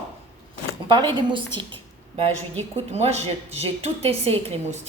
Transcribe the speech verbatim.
On parlait des moustiques. Ben, je lui dis, écoute, moi, j'ai tout essayé avec les moustiques.